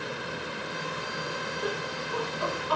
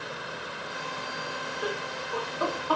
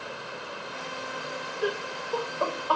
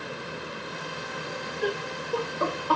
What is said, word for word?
(no speech)